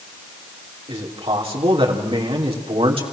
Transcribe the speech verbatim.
is it possible that a man is born to